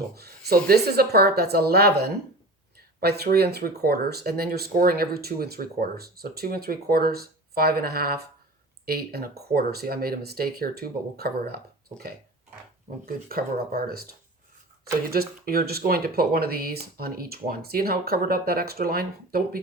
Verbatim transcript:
So this is a part that's eleven by three and three quarters, and then you're scoring every two and three quarters. So two and three quarters, five and a half, eight and a quarter. See, I made a mistake here too, but we'll cover it up. It's okay. I'm a good cover-up artist. So you just, you're just going to put one of these on each one. See how it covered up that extra line? Don't be